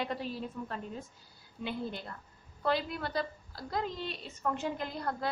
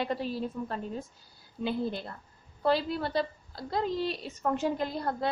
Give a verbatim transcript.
का तो uniform continuous नहीं रहेगा। कोई भी मतलब अगर ये इस फंक्शन के लिए अगर